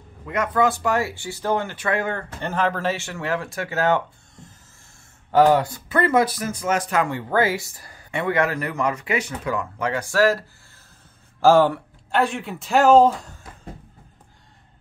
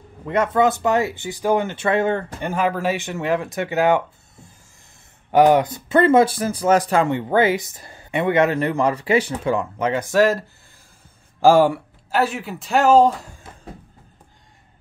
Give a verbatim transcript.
we got Frostbite. She's still in the trailer, in hibernation. We haven't took it out uh, pretty much since the last time we raced. And we got a new modification to put on. Like I said, um, as you can tell,